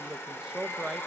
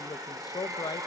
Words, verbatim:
looking so bright.